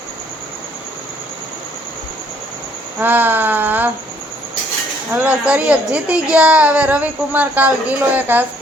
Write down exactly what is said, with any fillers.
હા હલો સરિયત જીતી ગયા. હવે રવિકુમાર કાલ કિલો એક